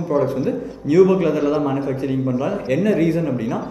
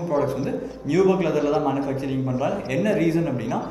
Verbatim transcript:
Products வந்து Neuberg லெதரில் தான் manufacturing பண்ணுறாங்க. என்ன ரீசன் அப்படின்னா